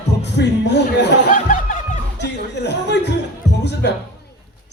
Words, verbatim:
ผมฟินมากเลยจริงเหรอไม่คือผมรู้สึกแบบ